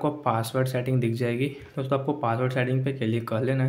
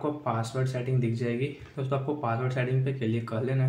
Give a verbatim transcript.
आपको password setting दिख जाएगी। दोस्तों आपको पासवर्ड सेटिंग पे क्लिक कर लेना है।